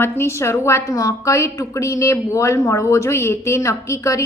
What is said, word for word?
રમતની શરૂઆતમાં કઈ ટુકડીને બોલ મળવો જોઈએ તે નક્કી કરી